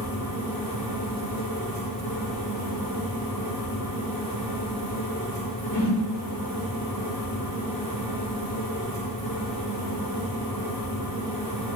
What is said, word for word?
(no speech)